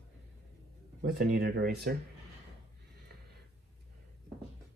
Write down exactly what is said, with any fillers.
with a kneaded eraser.